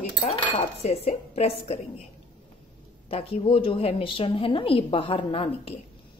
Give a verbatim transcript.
का हाथ से ऐसे प्रेस करेंगे ताकि वो जो है मिश्रण है ना ये बाहर ना निकले।